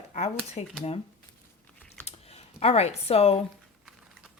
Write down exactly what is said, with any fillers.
I will take them. All right, so